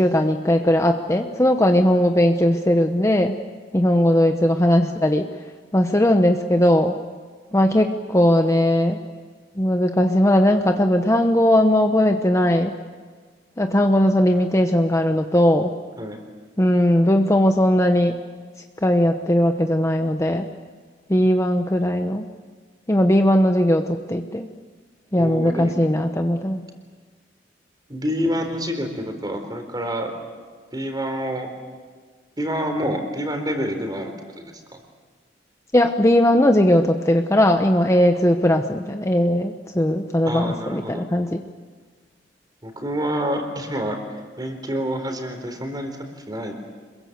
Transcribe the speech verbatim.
しゅうかんにいっかいくらい会って、その子は日本語勉強してるんで、日本語、ドイツ語話したりはするんですけど、まあ結構ね、難しい。まだなんか多分単語をあんま覚えてない、単語のそのリミテーションがあるのと、はい、うん、文法もそんなにしっかりやってるわけじゃないので、ビーワン くらいの、今 ビーワン の授業を取っていて、いや、難しいなと思ってます。ビーワン の授業ってことは、これから ビーワン を、ビーワン はもう ビーワン レベルではあるってことですか？いや、ビーワン の授業を取ってるから、今 エーツー プラスみたいな、エーツー アドバンスみたいな感じ。僕は今勉強を始めてそんなに経ってない